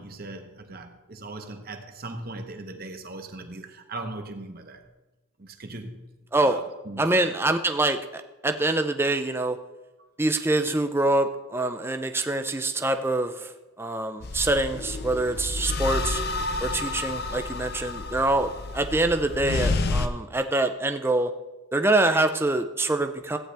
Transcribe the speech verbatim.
You said, I got, it's always going to, at some point at the end of the day, it's always going to be, I don't know what you mean by that. Could you? Oh, I mean, I mean, like, at the end of the day, you know, these kids who grow up um, and experience these type of um, settings, whether it's sports or teaching, like you mentioned, they're all, at the end of the day, um, at that end goal, they're going to have to sort of become